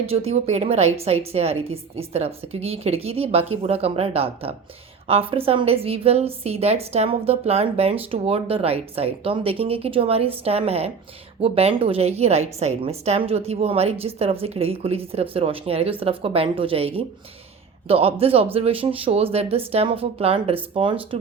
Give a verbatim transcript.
जो थी वो पेड़ में राइट साइड से आ रही थी, इस तरफ से, क्योंकि ये खिड़की थी, बाकी पूरा कमरा डार्क था। After some days we will see that stem of the plant bends toward the right side. तो हम देखेंगे कि जो हमारी स्टेम है वो बेंड हो जाएगी राइट साइड में। स्टेम जो थी वो हमारी जिस तरफ से खिड़की खुली, जिस तरफ से रोशनी आ रही थी, उस तरफ को बेंड हो जाएगी। The this observation shows that the stem of a plant responds to